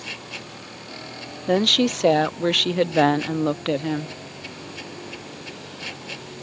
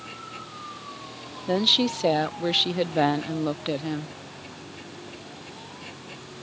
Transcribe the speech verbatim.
Then she sat where she had been and looked at him.